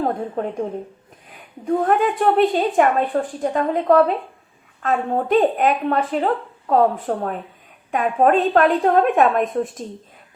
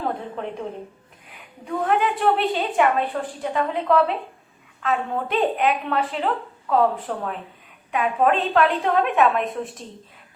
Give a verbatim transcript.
মধুর করে তোলে। দু হাজার চব্বিশে জামাই ষষ্ঠীটা তাহলে কবে? আর মোটে এক মাসেরও কম সময়, তারপরেই পালিত হবে জামাই ষষ্ঠী।